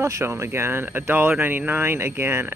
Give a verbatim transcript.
I'll show them again. a dollar ninety-nine again.